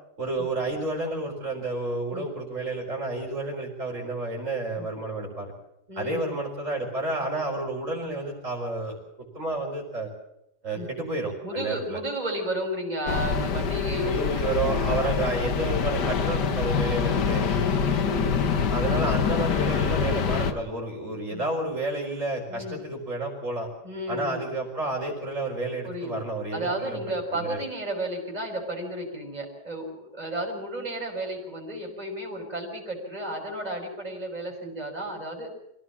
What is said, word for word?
ஒரு ஒரு ஐந்து வருடங்கள் ஒருத்தர் அந்த உணவு கொடுக்கும் வேலையில இருக்காருன்னா, ஐந்து வருடம் கழித்து அவர் என்ன என்ன வருமானம் எடுப்பாரு? அதே ம். வருமானத்த தான் எடுப்பாரு. ஆனா, அவரோட உடல்நிலை வந்து தாவ சுத்தமா வந்து த அ ம். கெட்டு போயிரும் முதுகு அந்நேரத்துல. முதுகு வலி வருங்கிறீங்க. அந்த வண்டி முதுகு வலி வரும். அவர நான் எந்த விதமான கண்ட்ரோல் இருக்காது வேலையில இருந்து. அதனால அந்த மாரி வேலைகள்லாம் வேலை மாறக்கூடாது. ஒரு ஒரு ஏதாவது ஒரு வேலை இல்ல, கஷ்டத்துக்கு வேணா போலாம். ஆனா, ம். அதுக்கப்புறம் அதே துறையில அவர் வேலை எடுத்துட்டு புரியுது. வரணும். அவர் அதாவது எதிர்காலம் நீங்க படிச்சிருக்கிற பகுதி நேர வேலைக்கு தான் இத பரிந்துரைக்கிறீங்க. அவ் அதாவது முழு நேர வேலைக்கு வந்து எப்பயுமே ஒரு கல்வி கற்று, அதனோட அடிப்படையில வேலை செஞ்சா தான் அதாவது